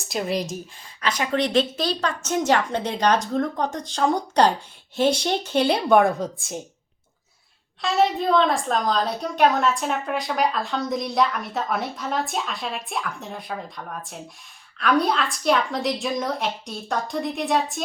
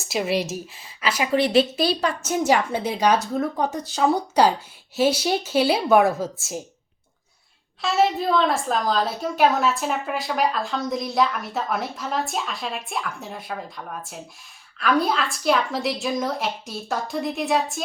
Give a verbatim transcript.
Ready. আশা করি দেখতেই পাচ্ছেন যে আপনাদের গাছগুলো কত চমৎকার হেসে খেলে বড় হচ্ছে। হ্যালো এভরিওয়ান, আসসালামু আলাইকুম। কেমন আছেন আপনারা সবাই? আলহামদুলিল্লাহ আমি তো অনেক ভালো আছি। আশা রাখছি আপনারা সবাই ভালো আছেন। আমি আজকে আপনাদের জন্য একটি তথ্য দিতে যাচ্ছি।